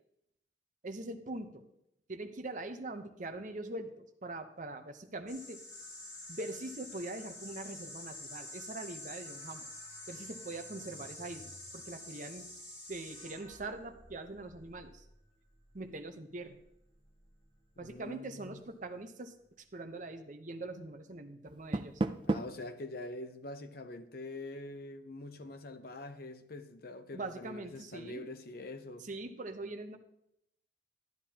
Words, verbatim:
Ese es el punto. Tienen que ir a la isla donde quedaron ellos sueltos para, para básicamente ver si se podía dejar como una reserva natural. Esa era la idea de John Hammond, ver si se podía conservar esa isla, porque la querían, eh, querían usarla, que hacen a los animales, meterlos en tierra. Básicamente son los protagonistas explorando la isla y viendo a los animales en el entorno de ellos. Ah, o sea que ya es básicamente mucho más salvajes, pues que básicamente los animales están sí. libres y eso. Sí, por eso vienen